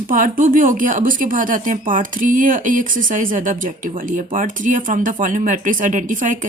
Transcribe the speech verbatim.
Part two भी हो गया। अब उसके बाद आते हैं पार्ट थ्री। ये एक्सरसाइज ज़्यादा ऑब्जेक्टिव वाली है। पार्ट थ्री है from the following matrix identify